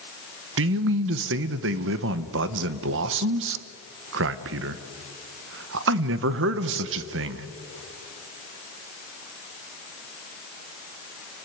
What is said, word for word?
"Do you mean to say that they live on buds and blossoms?" cried Peter. "I never heard of such a thing."